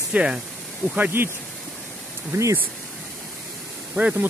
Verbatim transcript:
уходить вниз. Поэтому